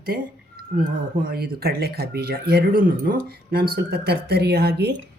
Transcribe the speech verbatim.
ಮತ್ತು ಇದು ಕಡಲೆಕಾಯಿ ಬೀಜ ಎರಡನ್ನೂ ನಾನು ಸ್ವಲ್ಪ ತರ್ತರಿಯಾಗಿ